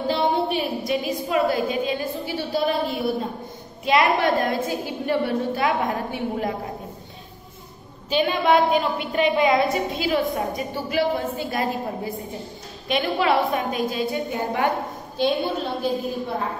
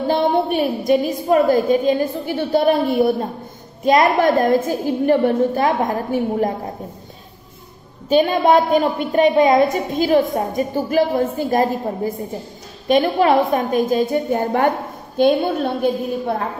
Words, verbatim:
યોજનાઓ મોકલી જે નિષ્ફળ ગઈ તેથી એને શું કીધું? તરંગી યોજના. ત્યારબાદ આવે છે ઇબ્ન બતુતા ભારતની મુલાકાતે. તેના બાદ તેનો પિતરાઈ ભાઈ આવે છે ફિરોઝ શાહ, જે તુગલક વંશની ગાદી પર બેસે છે. તેનું પણ અવસાન થઈ જાય છે. ત્યારબાદ તૈમુર લંગે દિલ્હી પર